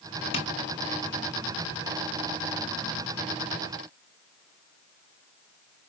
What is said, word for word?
(no speech)